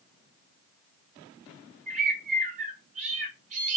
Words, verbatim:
(no speech)